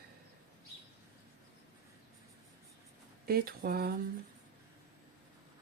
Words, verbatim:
et trois.